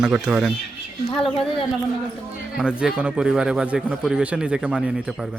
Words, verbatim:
রান্না করতে পারেন? ভালোভাবে রান্না বান্না করতে পারেন, মানে যে কোনো পরিবারে বা যে কোনো পরিবেশে নিজেকে মানিয়ে নিতে পারবেন।